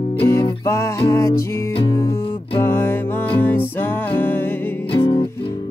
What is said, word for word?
If I had you by my side,